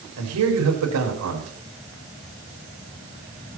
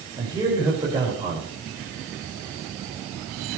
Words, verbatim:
And here you have the Galapagos.